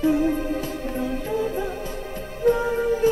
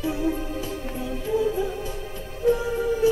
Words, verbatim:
(no speech)